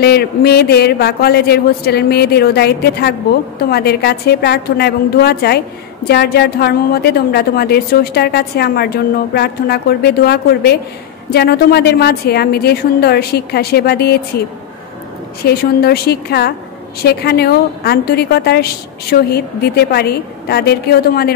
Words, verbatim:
মেয়েদের বা কলেজের হোস্টেলের মেয়েদেরও দায়িত্বে থাকবো। তোমাদের কাছে প্রার্থনা এবং দোয়া চাই। যার যার ধর্মমতে তোমরা তোমাদের স্রষ্টার কাছে আমার জন্য প্রার্থনা করবে, দোয়া করবে, যেন তোমাদের মাঝে আমি যে সুন্দর শিক্ষা সেবা দিয়েছি সেই সুন্দর শিক্ষা সেখানেও আন্তরিকতার সহিত দিতে পারি। তাদেরকেও তোমাদের